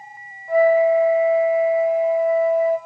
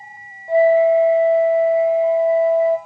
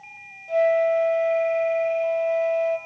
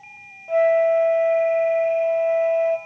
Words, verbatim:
(no speech)